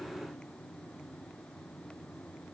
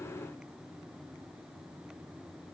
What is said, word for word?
(no speech)